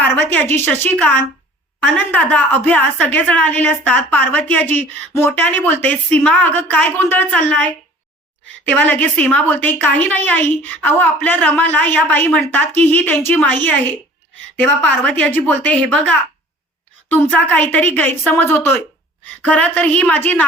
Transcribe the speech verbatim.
पार्वती आजी, शशिकांत, आनंददादा, अभ्या सगळेजण आलेले असतात. पार्वती आजी मोठ्याने बोलते, सीमा अगं काय गोंधळ चाललाय? तेव्हा लगेच सीमा बोलते, काही नाही आई, अहो आपल्या रमाला या बाई म्हणतात की ही त्यांची माई आहे. तेव्हा पार्वती आजी बोलते, हे बघा तुमचा काहीतरी गैरसमज होतोय. खरं तर ही माझी